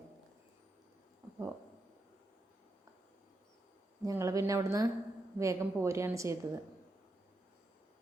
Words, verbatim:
അപ്പോൾ ഞങ്ങൾ പിന്നെ അവിടുന്ന് വേഗം പോരുകയാണ് ചെയ്തത്.